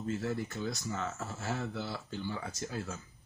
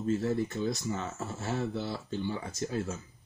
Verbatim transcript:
بذلك ويصنع هذا بالمرأة أيضا.